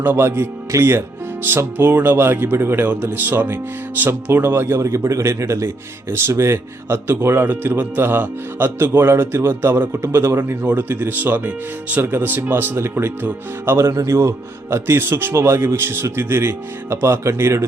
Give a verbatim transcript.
ಸಂಪೂರ್ಣವಾಗಿ ಕ್ಲಿಯರ್, ಸಂಪೂರ್ಣವಾಗಿ ಬಿಡುಗಡೆ ಹೊಂದಲಿ ಸ್ವಾಮಿ. ಸಂಪೂರ್ಣವಾಗಿ ಅವರಿಗೆ ಬಿಡುಗಡೆ ನೀಡಲಿ ಯೇಸುವೆ. ಹತ್ತು ಗೋಳಾಡುತ್ತಿರುವಂತಹ ಹತ್ತು ಗೋಳಾಡುತ್ತಿರುವಂತಹ ಅವರ ಕುಟುಂಬದವರನ್ನು ನೀವು ನೋಡುತ್ತಿದ್ದೀರಿ ಸ್ವಾಮಿ. ಸ್ವರ್ಗದ ಸಿಂಹಾಸನದಲ್ಲಿ ಕುಳಿತು ಅವರನ್ನು ನೀವು ಅತಿ ಸೂಕ್ಷ್ಮವಾಗಿ ವೀಕ್ಷಿಸುತ್ತಿದ್ದೀರಿ ಅಪ್ಪ. ಕಣ್ಣೀರಿಡು